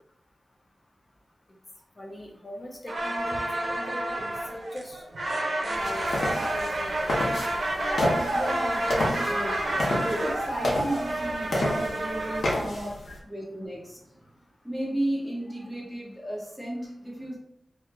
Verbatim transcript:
It's funny how much technology has improved in such a s- Yes, I think we we will come up with next. Maybe integrated uh, scent diffuser.